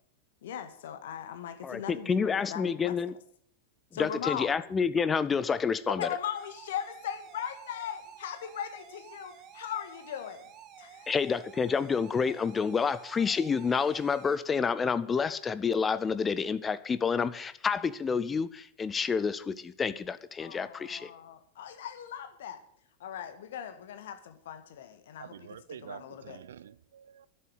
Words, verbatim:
Yes, so I, I'm like, it's all right. Can, can you ask me again then? So Doctor Tanji, ask me again how I'm doing so I can respond better. Ramon, we share the same birthday. Happy birthday to you. How are you doing? Hey, Doctor Tanji, I'm doing great. I'm doing well. I appreciate you acknowledging my birthday, and I'm, and I'm blessed to be alive another day to impact people. And I'm happy to know you and share this with you. Thank you, Doctor Tanji. I appreciate it. Oh, I love that. All right, we're gonna we're gonna have some fun today, and I hope you can stick around a little bit.